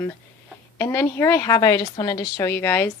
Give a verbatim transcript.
And then here I have, I just wanted to show you guys,